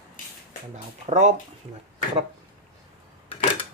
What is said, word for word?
ดาวครบนะครับ